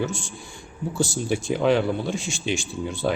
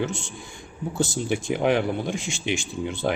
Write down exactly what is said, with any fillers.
Bu kısımdaki ayarlamaları hiç değiştirmiyoruz.